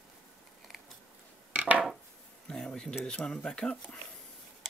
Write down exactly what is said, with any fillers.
Now we can do this one and back up.